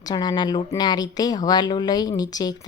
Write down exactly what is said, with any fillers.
ચણાના લોટને આ રીતે હવાલો લઈ નીચે એક